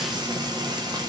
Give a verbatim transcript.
(no speech)